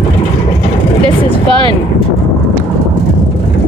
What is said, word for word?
This is fun.